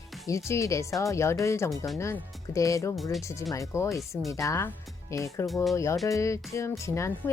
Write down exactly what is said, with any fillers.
일주일에서 열흘 정도는 그대로 물을 주지 말고 있습니다. 예, 그리고 열흘쯤 지난 후에